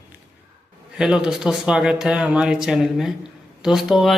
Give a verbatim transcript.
Hello दोस्तों, स्वागत है हमारे चैनल में। दोस्तों आज